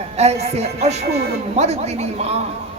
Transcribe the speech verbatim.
ऐसे अशूर मर्द नी मां